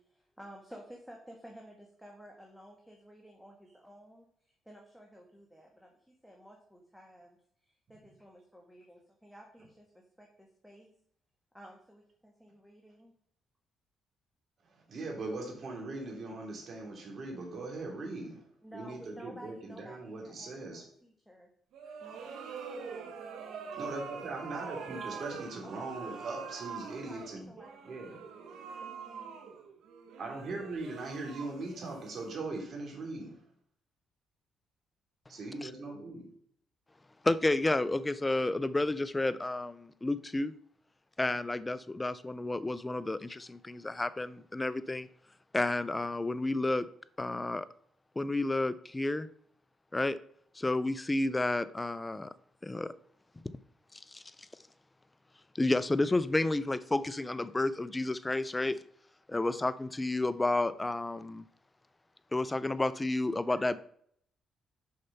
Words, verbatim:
Um, so if it's something for him to discover along his reading on his own, then I'm sure he'll do that. But um, he said multiple times that this room is for reading. So can y'all please just respect this space um, so we can continue reading? Yeah, but what's the point of reading if you don't understand what you read? But go ahead, read. We No, need to get nobody, breaking down nobody what here it asked you says. a teacher. No, that's what I'm not a teacher, especially to grown up Sue's idiots and yeah. I don't hear reading. I hear you and me talking. So Joey, finish reading. See, there's no reading. Okay, yeah. Okay, so the brother just read um, Luke two, and like that's that's one of what was one of the interesting things that happened and everything. And uh, when we look uh, when we look here, right? So we see that. Uh, Yeah, so this was mainly like focusing on the birth of Jesus Christ, right? It was talking to you about, um, it was talking about to you about that